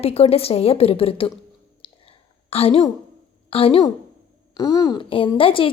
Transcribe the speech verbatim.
പ്പിക്കൊണ്ട് ശ്രേയ പിറുപിറുത്തു. അനു അനു എന്താ ചേച്ചി?